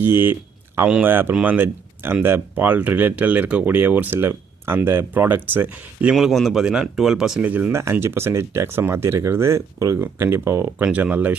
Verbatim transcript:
அவங்க அப்புறமா அந்த அந்த பால் ரிலேட்டடில் இருக்கக்கூடிய ஒரு சில அந்த ப்ராடக்ட்ஸு இவங்களுக்கு வந்து பார்த்திங்கன்னா டுவெல் பர்சன்டேஜ்லேருந்து அஞ்சு பர்சன்டேஜ் டேக்ஸை மாற்றி இருக்கிறது ஒரு கண்டிப்பாக கொஞ்சம் நல்ல விஷயம்.